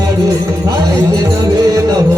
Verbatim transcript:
जावे